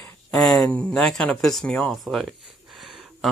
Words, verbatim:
And that kind of pissed me off. Like,